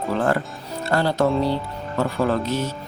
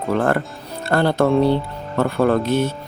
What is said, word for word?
anatomi, morfologi,